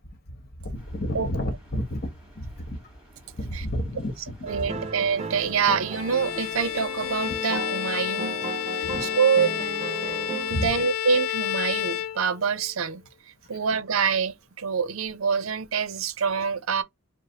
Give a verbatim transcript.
Oh, it's great. And uh, yeah, you know, if I talk about the Humayun, so then came Humayun, Babur's son. Poor guy, though he wasn't as strong. Uh,